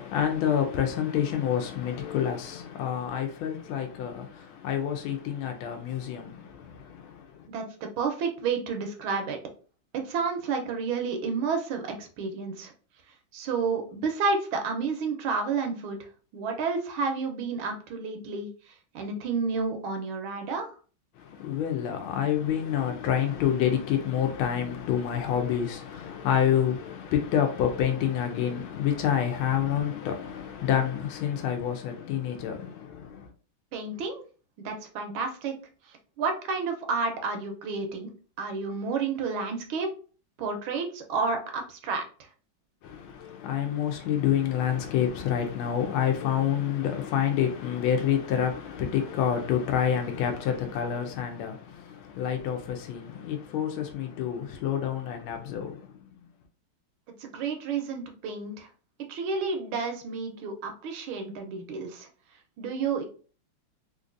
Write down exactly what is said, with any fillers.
and the presentation was meticulous. Uh, I felt like uh, I was eating at a museum. That's the perfect way to describe it. It sounds like a really immersive experience. So, besides the amazing travel and food, what else have you been up to lately? Anything new on your radar? Well, uh, I've been uh, trying to dedicate more time to my hobbies. I've picked up uh, painting again, which I haven't uh, done since I was a teenager. Painting? That's fantastic. What kind of art are you creating? Are you more into landscape, portraits, or abstract? I'm mostly doing landscapes right now. I found find it very therapeutic uh, to try and capture the colors and uh, light of a scene. It forces me to slow down and observe. That's a great reason to paint. It really does make you appreciate the details. Do you